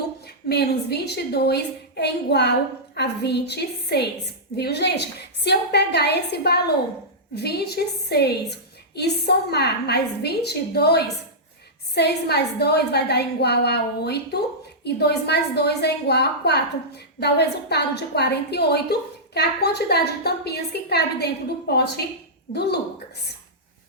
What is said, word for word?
menos vinte e dois é igual a vinte e seis, viu, gente? Se eu pegar esse valor, vinte e seis, e somar mais vinte e dois, seis mais dois vai dar igual a oito, e dois mais dois é igual a quatro. Dá o resultado de quarenta e oito, que é a quantidade de tampinhas que cabe dentro do pote do Lucas.